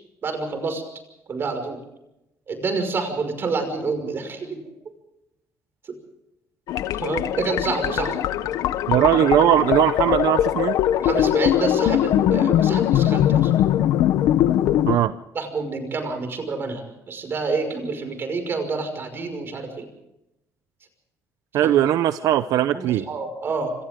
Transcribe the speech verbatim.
بعد ما خلصت كلها على طول اداني صاحبه اللي طلع دين امي ده. ده كان صاحبه صح؟ يا راجل اللي هو اللي هو محمد ده عارف اسمه ايه؟ محمد اسماعيل ده صاحب صاحب مسكنت اه صاحبه من الجامعه من شبرا بنها، بس ده ايه كمل في ميكانيكا وده راح تعدين ومش عارف ايه. حلو يعني هم اصحاب فرمت ليه. اه